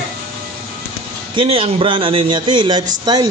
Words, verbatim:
Kini ang brand ani niya ti lifestyle.